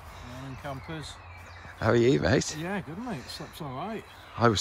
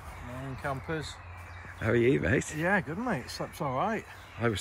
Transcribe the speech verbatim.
Morning, campers. How are you, mate? Yeah, good, mate. Slept all right. I was